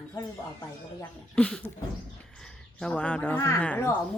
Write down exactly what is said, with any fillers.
เขาเลยบอกเอาไปเขาก็ยักเขาบอกเอาดอกห้า